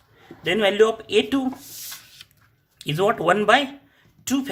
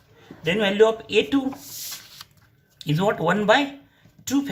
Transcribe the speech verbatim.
then value of A two is what? one by two